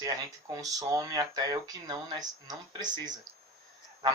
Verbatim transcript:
se a gente consome até o que não, não precisa.